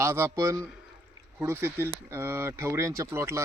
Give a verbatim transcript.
आज आपण खडूस येथील ठवरे यांच्या प्लॉटला